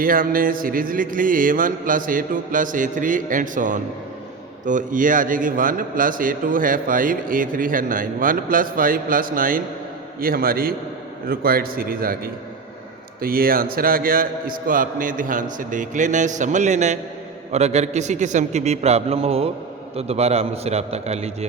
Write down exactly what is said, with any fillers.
ये हमने सीरीज लिख ली ए one plus A two plus A three and so on. तो ये आ जाएगी वन प्लस ए टू है फाइव, ए थ्री है nine, one plus five plus nine, ये हमारी रिक्वायर्ड सीरीज़ आ गई। तो ये आंसर आ गया। इसको आपने ध्यान से देख लेना है, समझ लेना है, और अगर किसी किस्म की भी प्रॉब्लम हो तो दोबारा मुझसे रब्ता कर लीजिए।